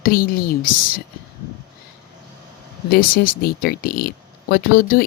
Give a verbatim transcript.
three leaves. This is day thirty-eight. What we'll do